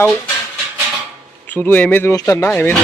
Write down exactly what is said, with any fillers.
শুধু M S roaster না, M S